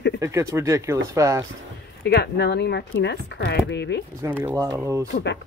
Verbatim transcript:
It gets ridiculous fast. We got Melanie Martinez, Crybaby. There's going to be a lot of those. Quebec